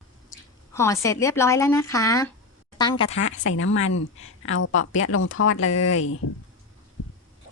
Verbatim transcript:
ห่อเสร็จเรียบร้อยแล้วนะคะตั้งกระทะใส่น้ำมันเอาเปาะเปี๊ยะลงทอดเลย